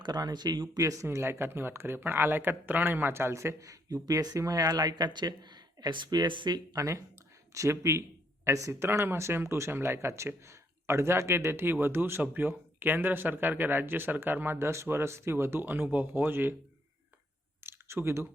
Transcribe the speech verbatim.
કરવાની છે યુપીએસસીની લાયકાતની વાત કરીએ, પણ આ લાયકાત ત્રણેયમાં ચાલશે. યુપીએસસીમાં આ લાયકાત છે, એસપીએસસી અને જેપીએસસી ત્રણેયમાં સેમ ટુ સેમ લાયકાત છે. અડધા કે તેથી વધુ સભ્યો કેન્દ્ર સરકાર કે રાજ્ય સરકારમાં દસ વર્ષથી વધુ અનુભવ હોવો જોઈએ. શું કીધું?